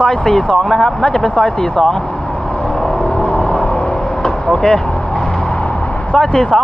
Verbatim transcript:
ซอยสี่สิบสองนะครับน่าจะเป็นซอยสี่สิบสองโอเคซอยสี่สิบสอง